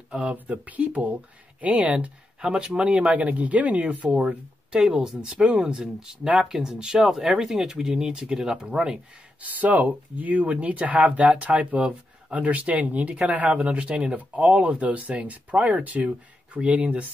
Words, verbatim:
of the people, and how much money am I going to be giving you for tables and spoons and napkins and shelves, everything that we do need to get it up and running. So you would need to have that type of understanding. You need to kind of have an understanding of all of those things prior to creating this